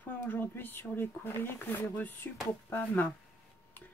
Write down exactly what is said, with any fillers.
Aujourd'hui sur les courriers que j'ai reçus pour Pam.